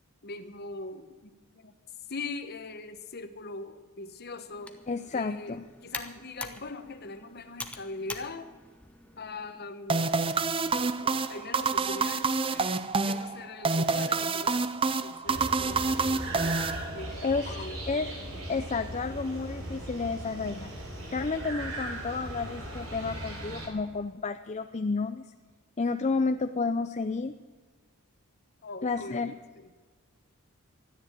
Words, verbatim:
mismo, sí, eh, círculo vicioso, Exacto. que quizás digan, bueno, que tenemos menos estabilidad, am, o hay menos oportunidades, pues esa será el- una de las razones por ser migrante Es, migratorio. es exacto, algo muy difícil de desarrollar. Realmente me encantó hablar de este tema contigo, como compartir opiniones. En otro momento podemos seguir. Oh, Placer. obviamente.